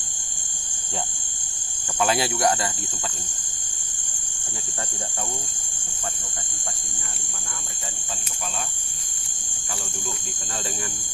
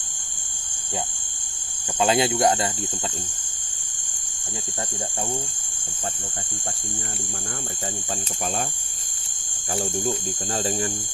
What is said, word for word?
Ya, kepalanya juga ada di tempat ini. Hanya kita tidak tahu tempat lokasi pastinya di mana mereka nyimpan kepala. Kalau dulu dikenal dengan